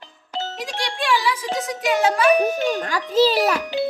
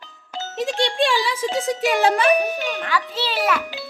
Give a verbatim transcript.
இதுக்கு எப்படி எல்லாம் சுத்தி சுத்தி இல்லம்மா? அப்படி இல்ல,